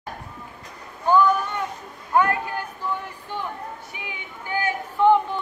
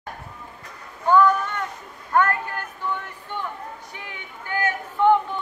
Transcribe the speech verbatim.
Bağır, herkes duysun. Şehitler son bulsun.